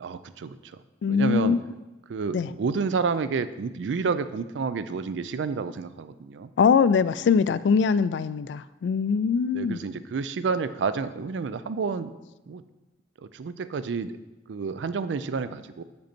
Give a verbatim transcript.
아 그쵸, 그쵸. 음. 왜냐면 그 네. 모든 사람에게 공 유일하게 공평하게 주어진 게 시간이라고 생각하거든요. 어 네 맞습니다. 동의하는 바입니다. 네 음. 그래서 인제 그 시간을 가장 왜냐면 한 번 뭐 어 죽을 때까지 그 한정된 시간을 가지고